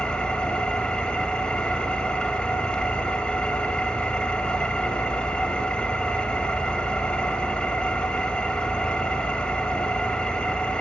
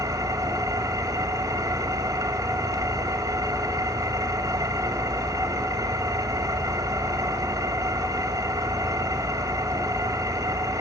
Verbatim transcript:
(no speech)